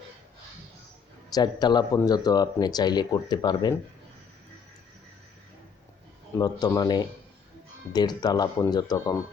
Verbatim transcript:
চারতলা পর্যন্ত আপনি চাইলে করতে পারবেন। বর্তমানে দেড়তলা পর্যন্ত